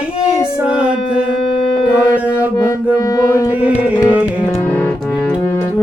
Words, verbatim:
साथ काळा भंग बोले